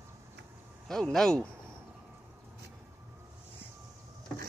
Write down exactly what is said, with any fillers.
Oh no.